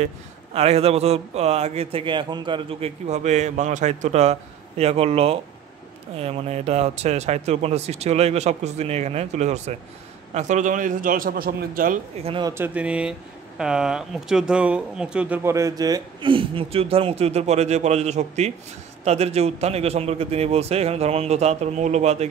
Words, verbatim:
আড়াই হাজার বছর আগে থেকে এখনকার যুগে কীভাবে বাংলা সাহিত্যটা ইয়া করলো, মানে এটা হচ্ছে সাহিত্যের উপন্যাস সৃষ্টি হলো, এগুলো সব কিছু তিনি এখানে তুলে ধরছে। আখতারুজ্জামান জলছাপা স্বপ্নের জাল, এখানে হচ্ছে তিনি মুক্তিযুদ্ধ মুক্তিযুদ্ধের পরে যে মুক্তিযুদ্ধার মুক্তিযুদ্ধের পরে যে পরাজিত শক্তি তাদের যে উত্থান এগুলো সম্পর্কে তিনি বলছে। এখানে ধর্মান্ধতা, তারপর মৌলবাদ